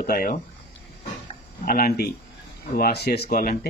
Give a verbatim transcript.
అవుతాయో అలాంటి వాష్ చేసుకోవాలంటే